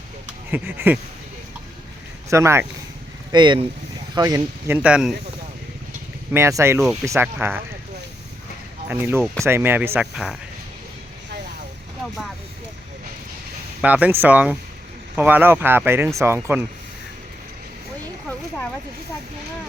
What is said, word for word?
ส่วนมากเอ็นเขาเห็นเห็นแต่แม่ใส่ลูกไปซักผ้าอันนี้ลูกใส่แม่ไปซักผ้าบาปทั้งสองเพราะว่าเราพาไปทั้งสองคนโอ้ยขออุตส่าห์ว่าสิพี่ซักเยอะมาก